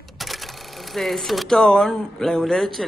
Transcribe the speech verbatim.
זה סרטון ליום הולדת שלי.